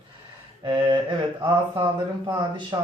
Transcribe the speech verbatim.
Ee, evet, asaların padişahı